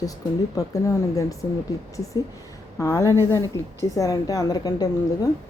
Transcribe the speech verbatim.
చేసుకోండి. పక్కనే ఉన్న గంట సింబల్ క్లిక్ చేసి ఆల్ అనే దాన్ని క్లిక్ చేశారంటే అందరికంటే ముందుగా